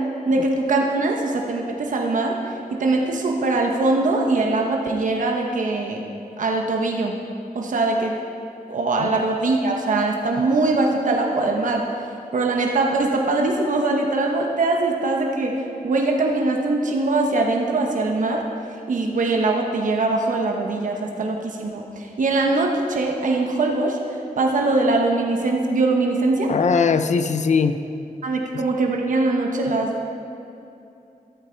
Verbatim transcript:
de que tú caminas, o sea, te metes al mar y te metes súper al fondo y el agua te llega de que al tobillo, o sea, de que o a la rodilla, o sea, está muy bajita el agua del mar, pero la neta pues, está padrísimo, o sea, literal volteas y estás de que, güey, ya caminaste un chingo hacia adentro, hacia el mar, y güey, el agua te llega abajo de la rodilla, o sea, está loquísimo. Y en la noche, ahí en Holbox, pasa lo de la luminiscencia, bioluminiscencia. Ah, sí, sí, sí. Ah, de que como que brillan en la noche las